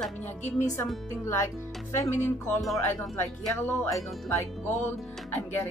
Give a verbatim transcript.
Sabi niya, give me something like feminine color. I don't like yellow. I don't like gold. I'm getting